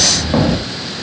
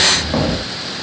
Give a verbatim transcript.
(no speech)